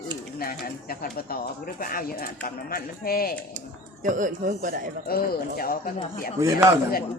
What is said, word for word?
อื่นนะฮันจะขัดประตอกูได้ก็เอาอย่างอ่านปั๊มน้ำมันน้ำแพร่เจ้าเอิญเพิ่งก็ได้เออจะเอาก็เสียเพื่อน